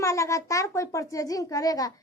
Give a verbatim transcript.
लगातार कोई परचेजिंग करेगा